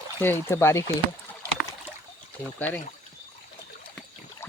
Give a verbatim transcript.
हे इथं बारीक आहे ठेव का रे.